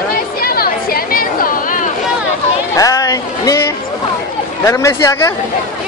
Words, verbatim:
Malaysia往前面走啊！哎，你来自马来西亚ke?